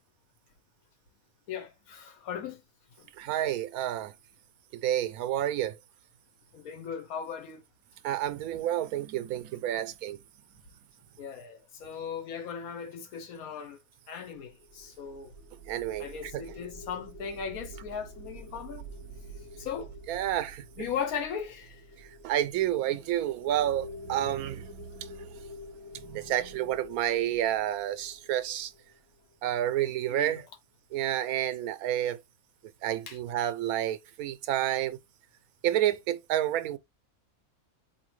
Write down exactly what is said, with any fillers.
Yeah, audible? Hi, uh, good day. How are you? I'm doing good. How about you? Uh, I'm doing well, thank you. Thank you for asking. Yeah, yeah, yeah. So we are gonna have a discussion on anime. So I Anyway, guess it is something. I guess we have something in common. So yeah, do you watch anime? I do. I do. Well, um, that's actually one of my uh, stress uh, reliever. Reliever. Yeah, and if if I do have like free time, even if it I already